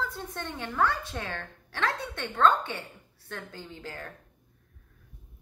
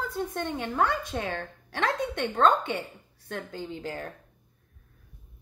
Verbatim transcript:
It's been sitting in my chair, and I think they broke it, said Baby Bear.